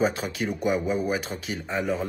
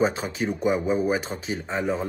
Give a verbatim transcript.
Quoi, tranquille ou quoi? Ouais, ouais, ouais, tranquille. Alors